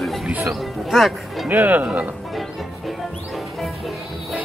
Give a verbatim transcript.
Z lisa. Tak. Nie.